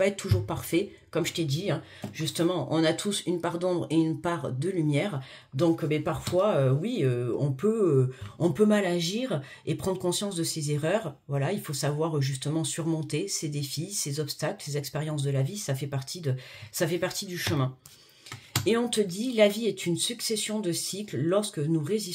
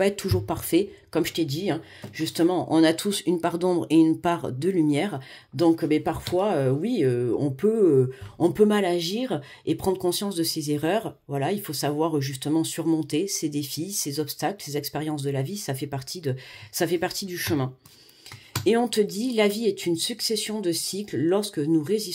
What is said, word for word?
pas être toujours parfait, comme je t'ai dit, hein. Justement, on a tous une part d'ombre et une part de lumière, donc mais parfois, euh, oui, euh, on, peut, euh, on peut mal agir et prendre conscience de ses erreurs, voilà, il faut savoir justement surmonter ces défis, ces obstacles, ces expériences de la vie, ça fait partie, de, ça fait partie du chemin. Et on te dit, la vie est une succession de cycles, lorsque nous résistons